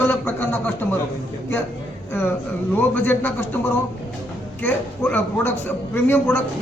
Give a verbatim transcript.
અલગ પ્રકારના કસ્ટમરો કે લો બજેટના કસ્ટમરો કે પ્રોડક્ટ પ્રીમિયમ પ્રોડક્ટ